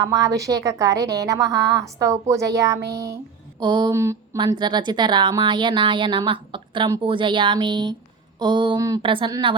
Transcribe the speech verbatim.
రామాభిషేకకారిణే నమః హస్తౌ పూజయామి. ఓం మంత్రరచిత రామాయణాయ నమః వక్త్రం పూజయామి. ఓం ప్రసన్న